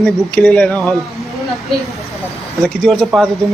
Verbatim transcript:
Book केलेला आहे ना हॉल. आता किती वर्ष पाहतो तुम्ही?